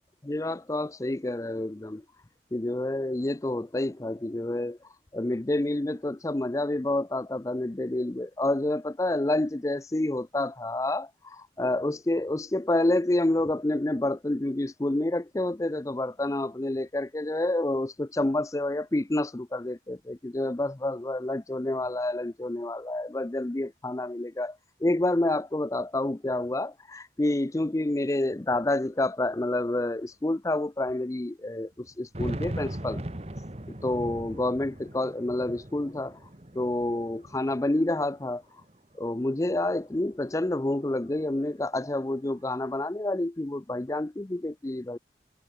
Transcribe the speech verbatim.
ये बात तो आप सही कह रहे हो एकदम, कि जो है ये तो होता ही था कि जो है मिड डे मील में तो अच्छा मज़ा भी बहुत आता था मिड डे मील में। और जो है पता है लंच जैसे ही होता था, अ, उसके उसके पहले से ही हम लोग अपने अपने बर्तन क्योंकि स्कूल में ही रखे होते थे, तो बर्तन हम अपने लेकर के जो है वो उसको चम्मच से या पीटना शुरू कर देते थे कि जो है बस बस बस लंच होने वाला है, लंच होने वाला है, बस जल्दी अब खाना मिलेगा। एक बार मैं आपको बताता हूँ क्या हुआ, कि चूंकि मेरे दादाजी का प्रा- मतलब स्कूल था, वो प्राइमरी उस स्कूल के प्रिंसिपल थे। तो गवर्नमेंट मतलब स्कूल था, तो खाना बन ही रहा था। तो मुझे यार इतनी प्रचंड भूख लग गई, हमने कहा अच्छा वो जो खाना बनाने वाली थी वो भाई जानती थी कि भाई